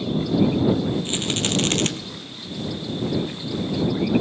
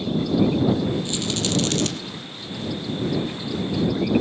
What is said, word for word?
(no speech)